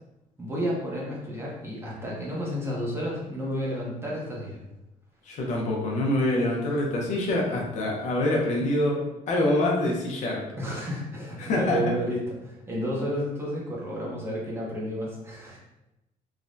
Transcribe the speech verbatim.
voy a ponerme a estudiar y hasta que no pasen esas dos horas no me voy a levantar de esta silla. Yo tampoco, no me voy a levantar de esta silla hasta haber aprendido algo más de C Sharp. Dale, bueno, listo. En dos horas entonces corroboramos a ver quién aprendió más.